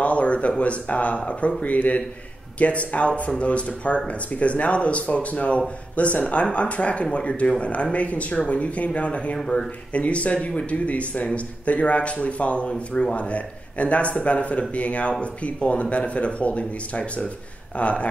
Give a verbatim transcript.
dollar that was uh, appropriated gets out from those departments, because now those folks know, listen, I'm, I'm tracking what you're doing. I'm making sure when you came down to Hamburg and you said you would do these things, that you're actually following through on it. And that's the benefit of being out with people and the benefit of holding these types of uh,